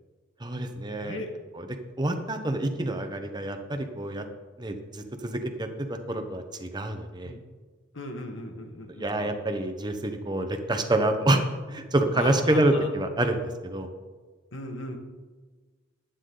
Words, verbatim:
そうですね。え、こう、で、終わった後の息の上がりがやっぱりこう、やね、ずっと続けてやってた頃とは違うので、うん。うんうんうんうんうん。いや、やっぱり純粋にこう劣化したなとちょっと悲しくなるああ、時はあるんですけど、うんうん。